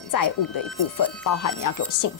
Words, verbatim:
债务的一部分，包含你要给我信